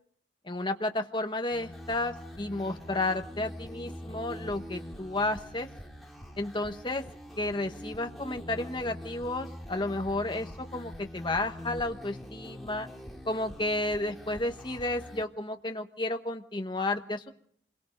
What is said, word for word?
en una plataforma de estas y mostrarte a ti mismo lo que tú haces. Entonces, que recibas comentarios negativos, a lo mejor eso como que te baja la autoestima, como que después decides, yo como que no quiero continuar. ¿Te ha, su-